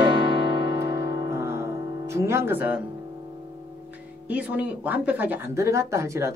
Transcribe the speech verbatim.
어, 중요한 것은 이 손이 완벽하게 안 들어갔다 할지라도